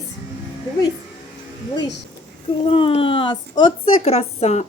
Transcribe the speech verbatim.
Дивись, ближче. Клас! Оце краса!